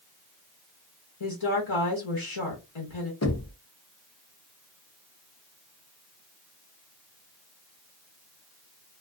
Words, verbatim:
His dark eyes were sharp and penetrating.